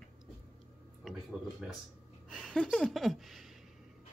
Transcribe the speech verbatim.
Dann möchten wir drüber messen.